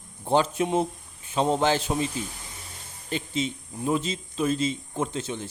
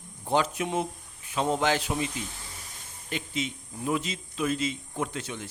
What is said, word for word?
গড়চুমুক সমবায় সমিতি একটি নজির তৈরি করতে চলেছে।